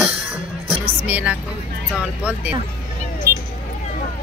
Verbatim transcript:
मेलाको चहल पहल